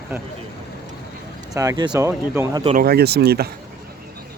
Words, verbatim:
자, 그래서 이동하도록 하겠습니다.